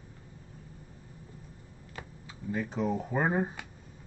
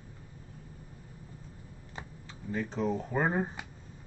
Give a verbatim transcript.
Nico Werner.